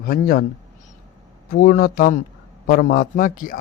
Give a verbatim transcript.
भंजन पूर्णतम परमात्मा की